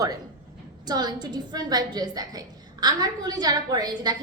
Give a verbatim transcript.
করেন। চলেন একটু ডিফারেন্ট ভাইব ড্রেস দেখাই। আনারকলি যারা পরে, এই যে দেখেন